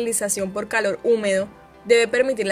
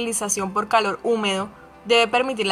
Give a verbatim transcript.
Utilización por calor húmedo debe permitir